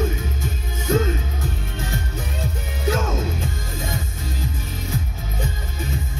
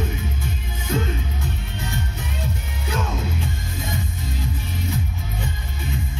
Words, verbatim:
(no speech)